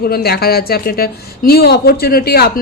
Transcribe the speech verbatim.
দেখা যাচ্ছে আপনি একটা নিউ অপরচুনিটি আপনার